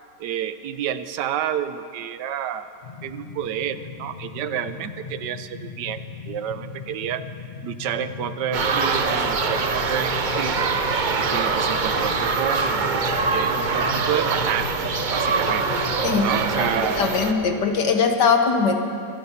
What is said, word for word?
eh, idealizada de lo que era este grupo de héroes, ¿no? Ella realmente quería hacer el bien, ella realmente quería luchar en contra de luchar en contra del espíritu, y lo que se encontró fue con eh, un conjunto de patanes, básicamente, ¿no? O sea, exactamente, porque ella estaba como muy